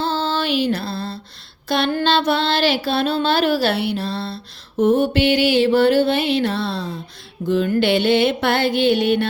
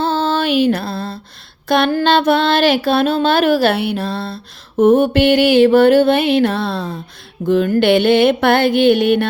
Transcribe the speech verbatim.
అయినా కన్నవారె కనుమరుగైనా ఊపిరి బరువైనా గుండెలే పగిలిన